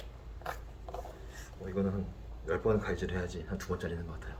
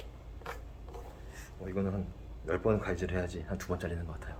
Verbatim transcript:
어, 이거는 한 열 번 갈질해야지 한 두 번짜리 있는 것 같아요.